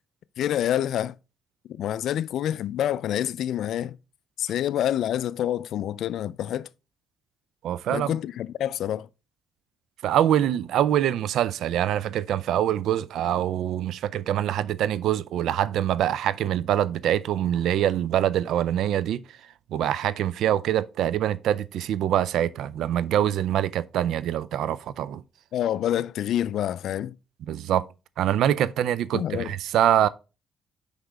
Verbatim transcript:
غير عيالها، ومع ذلك هو بيحبها وكان عايزة تيجي معاه، بس هي بقى اللي عايزة تقعد في موطنها براحتها. هو أنا فعلا كنت بحبها بصراحة. في اول اول المسلسل، يعني انا فاكر كان في اول جزء، او مش فاكر كمان لحد تاني جزء، ولحد ما بقى حاكم البلد بتاعتهم اللي هي البلد الاولانية دي، وبقى حاكم فيها وكده، تقريبا ابتدت تسيبه بقى ساعتها لما اتجوز الملكة التانية دي، لو تعرفها طبعا. اه بدأت تغير بقى، فاهم. بالظبط، انا الملكة التانية دي كنت بحسها